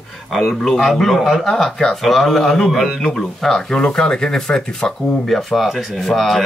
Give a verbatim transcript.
Al blu, al blu no. al, ah cazzo, al, al, al, nublu. al nublu ah che è un locale che in effetti fa cumbia, fa, sì, sì, fa